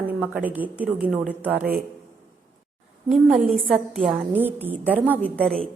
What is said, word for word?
ನಿಮ್ಮ ಕಡೆಗೆ ತಿರುಗಿ ನೋಡುತ್ತಾರೆ. ನಿಮ್ಮಲ್ಲಿ ಸತ್ಯ, ನೀತಿ, ಧರ್ಮವಿದ್ದರೆ